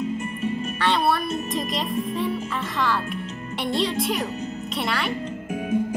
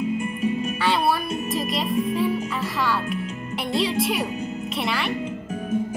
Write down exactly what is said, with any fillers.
I want to give him a hug. And you too. Can I?